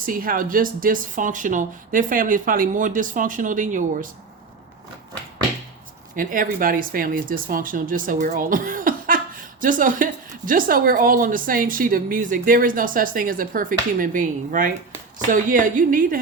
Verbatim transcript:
see how just dysfunctional, their family is probably more dysfunctional than yours. And everybody's family is dysfunctional, just so we're all just so just so we're all on the same sheet of music. There is no such thing as a perfect human being, right? So yeah, you need to